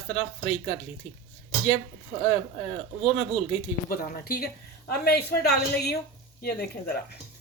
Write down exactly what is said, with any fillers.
तरह फ्राई कर ली थी। ये आ, आ, वो मैं भूल गई थी वो बताना, ठीक है। अब मैं इसमें डालने लगी हूँ, ये देखें ज़रा,